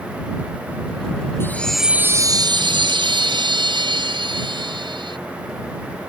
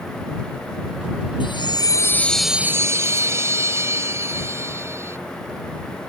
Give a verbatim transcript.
(no speech)